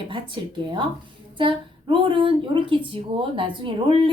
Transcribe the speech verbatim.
받칠게요. 자, 롤은 이렇게 지고 나중에 롤